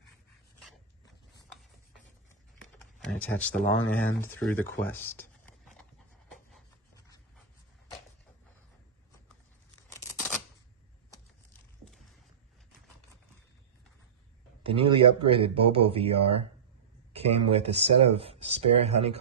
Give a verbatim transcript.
And attach the long end through the quest. The newly upgraded Bobo V R came with a set of spare honeycomb